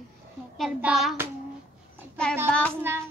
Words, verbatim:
Trabaho. Trabaho na